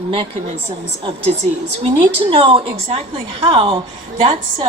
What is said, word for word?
mechanisms of disease. We need to know exactly how that cell